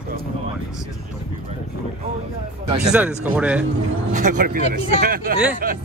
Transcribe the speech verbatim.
ピザですかこれ？これピザです。え？